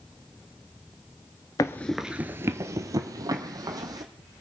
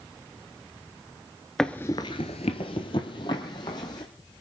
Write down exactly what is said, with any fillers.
(no speech)